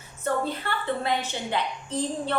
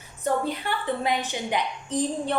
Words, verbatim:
So we have to mention that in your